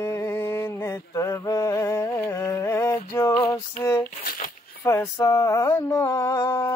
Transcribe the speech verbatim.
ने तवज्जो से फसाना